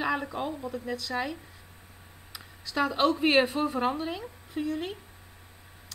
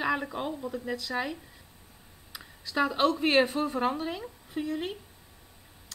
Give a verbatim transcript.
Eigenlijk al, wat ik net zei. Staat ook weer voor verandering voor jullie.